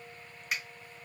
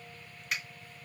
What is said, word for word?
(no speech)